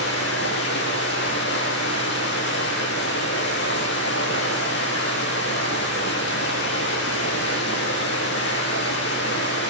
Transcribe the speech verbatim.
(no speech)